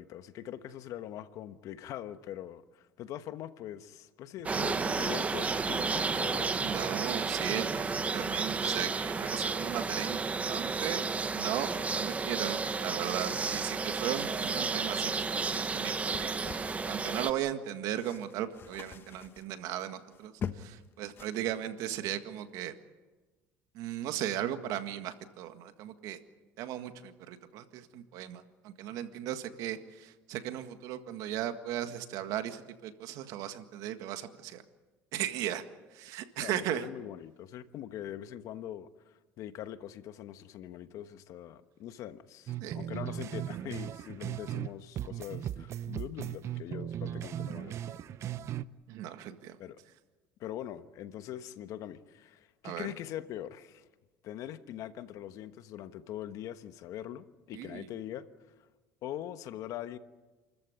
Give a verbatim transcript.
Así que creo que eso sería lo más complicado, pero de todas formas, pues, pues sí. Sí, no sé, es un material importante, no, quiero, la verdad, sí que fue aunque no lo voy a entender como tal, porque obviamente no entiende nada de nosotros, pues prácticamente sería como que, no sé, algo para mí más que todo, ¿no? Es como que te amo mucho, mi perrito, por eso te hiciste un poema. Aunque no lo entiendas, sé que, sé que en un futuro, cuando ya puedas este, hablar y ese tipo de cosas, lo vas a entender y lo vas a apreciar. Y ya. Claro, es muy bonito. O sea, es como que de vez en cuando dedicarle cositas a nuestros animalitos está, no sé de más. Sí. Aunque no nos entiendan y simplemente decimos cosas que ellos prácticamente no. No, efectivamente. Pero, pero bueno, entonces me toca a mí. ¿Qué crees que sea peor? ¿Tener espinaca entre los dientes durante todo el día sin saberlo y que nadie te diga? ¿O saludar a alguien